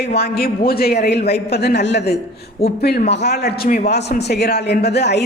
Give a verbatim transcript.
வாங்கி பூஜை அறையில் வைப்பது நல்லது. உப்பில் மகாலட்சுமி வாசம் செய்கிறாள் என்பது